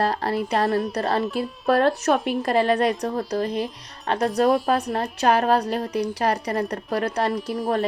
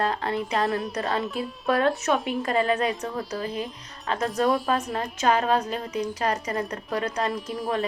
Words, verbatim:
आणि त्यानंतर आणखी परत शॉपिंग करायला जायचं होतं. हे आता जवळपास ना चार वाजले होते. चारच्या नंतर परत आणखीन गोल्या